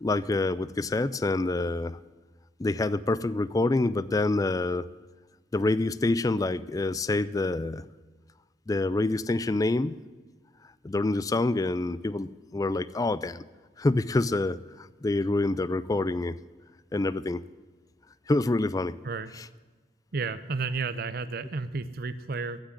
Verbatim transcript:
like uh, with cassettes, and uh, they had the perfect recording. But then uh, the radio station like uh, said the the radio station name during the song, and people were like, "Oh damn," because uh, they ruined the recording and everything. It was really funny. Right. Yeah, and then yeah, they had the M P three player